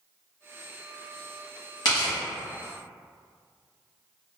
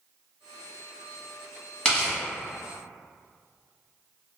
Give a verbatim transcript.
(no speech)